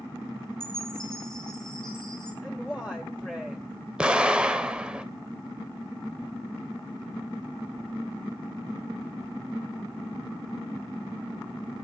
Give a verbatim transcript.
And why, pray?